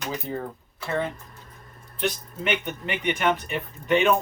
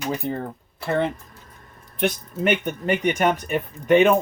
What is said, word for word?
with your parent, just make the make the attempt. If they don't